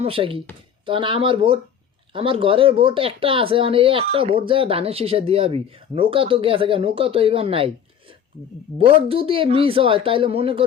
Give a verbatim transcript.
সমস্যা কি? তখন আমার ভোট, আমার ঘরের ভোট একটা আছে, মানে এই একটা ভোট যায় ধানের শীষে দিয়াবি। নৌকা তো গেছে, নৌকা তো এবার নাই। ভোট যদি মিস হয় তাইলে মনে কর